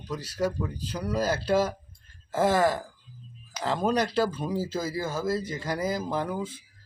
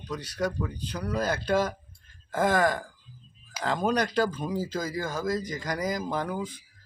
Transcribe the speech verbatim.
পরিষ্কার পরিচ্ছন্ন একটা এমন একটা ভূমি তৈরি হবে যেখানে মানুষ